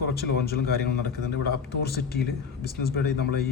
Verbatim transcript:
കുറച്ച് ലോഞ്ചുകളും കാര്യങ്ങളും നടക്കുന്നുണ്ട്. ഇവിടെ അപ്തൂർ സിറ്റിയിൽ ബിസിനസ് ബേയുടെ നമ്മളെ ഈ